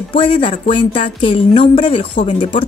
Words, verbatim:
puede dar cuenta que el nombre del joven deportista